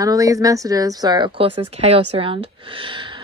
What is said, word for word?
And all these messages, so of course there's chaos around.